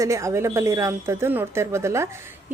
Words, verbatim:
Available ಇರೋ ಅಂಥದ್ದು ನೋಡ್ತಾ ಇರ್ಬೋದಲ್ಲ.